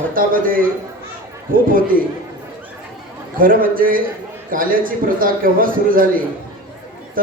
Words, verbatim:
भारतामध्ये खूप होती. खरं म्हणजे काल्याची प्रथा केव्हा सुरू झाली